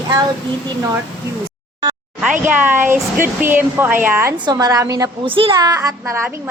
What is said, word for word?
L D T North Views. Hi guys! Good P M po, ayan. So marami na po sila at maraming